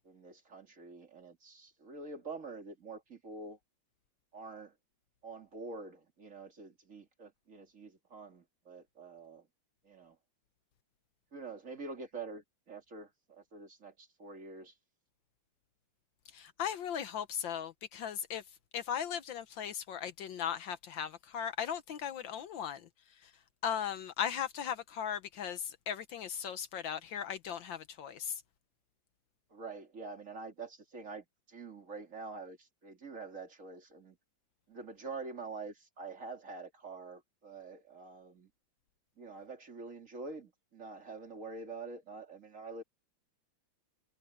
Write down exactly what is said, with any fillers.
in this country, and it's really a bummer that more people aren't on board, you know, to, to be, uh, you know, to use a pun, but, uh, you know, who knows? Maybe it'll get better after after this next four years. I really hope so, because if if I lived in a place where I did not have to have a car, I don't think I would own one. Um, I have to have a car because everything is so spread out here. I don't have a choice. Right. Yeah. I mean, and I that's the thing I do right now. Have a, I do have that choice, and the majority of my life I have had a car, but um, you know, I've actually really enjoyed not having to worry about it. Not, I mean, I live